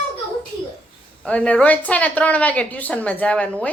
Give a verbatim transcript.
અને રોજ છે ને ત્રણ વાગે ટ્યુશનમાં જવાનું હોય.